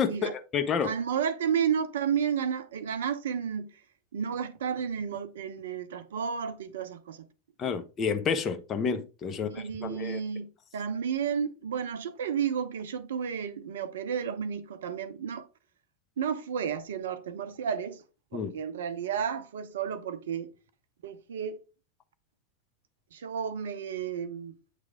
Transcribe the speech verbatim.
Sí, claro. Al moverte menos también gana, ganás en no gastar en el, en el transporte y todas esas cosas. Claro, y en peso también. Eso, eso también. Y también, bueno, yo te digo que yo tuve, me operé de los meniscos también, no, no fue haciendo artes marciales, porque mm. en realidad fue solo porque dejé, yo me